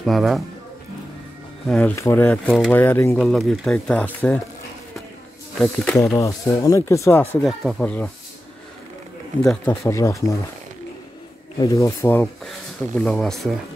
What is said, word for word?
আপনারা এরপরে তো ওয়ারিং গুলো গিটাইতে আছে প্যাকেটও আছে অনেক কিছু আছে দেখতে পাররা দেখতে পাররা আপনারা এইদিকে ফল্ক গুলো আছে।